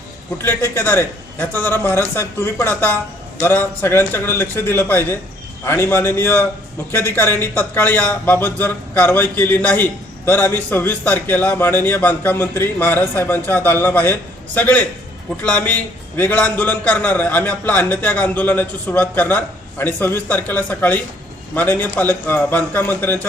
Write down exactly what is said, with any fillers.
कुठले ठेकेदार आहेत ह्याचा जरा महाराज साहेब तुम्ही पण आता जरा सगळ्यांच्याकडे लक्ष दिलं पाहिजे आणि माननीय मुख्याधिकाऱ्यांनी तत्काळ याबाबत जर कारवाई केली नाही तर आम्ही सव्वीस तारखेला माननीय बांधकाम मंत्री महाराज साहेबांच्या दालनाबाहेर सगळे कुठलं आम्ही वेगळं आंदोलन करणार नाही, आम्ही आपलं अन्नत्याग आंदोलनाची सुरुवात करणार आणि सव्वीस तारखेला सकाळी माननीय पालक बांधकाम मंत्र्यांच्या